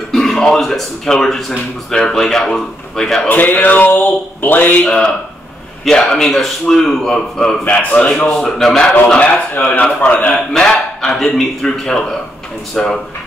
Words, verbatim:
all those guys. Kel Richardson was there. Blake Atwell. Blake Atwell. Kel, Blake. Uh, yeah, I mean a slew of, of Matt Slagle. Uh, no, Matt. Oh, not, Matt. No, not part of that. Matt, I did meet through Kel though, and so